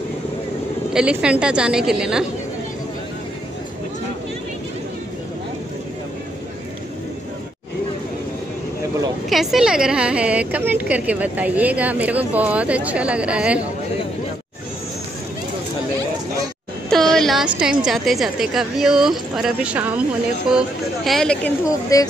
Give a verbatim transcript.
एलिफेंटा जाने के लिए ना। कैसे लग रहा है कमेंट करके बताइएगा, मेरे को बहुत अच्छा लग रहा है। तो लास्ट टाइम जाते जाते का व्यू, और अभी शाम होने को है लेकिन धूप देख